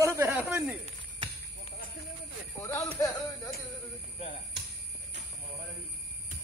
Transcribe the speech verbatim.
വേറെ തന്നെ ഒരാൾ വേറെ